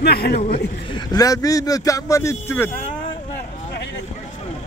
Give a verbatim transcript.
محلو. لا مين تعملي تمد.